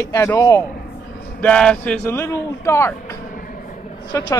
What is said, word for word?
at all. That is a little dark. Such a